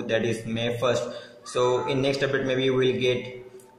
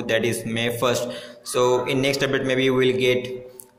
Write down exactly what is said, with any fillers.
that is May first. So in next update maybe we will get